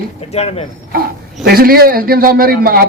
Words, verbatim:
हाँ, तो इसलिए एसडीएम साहब मेरी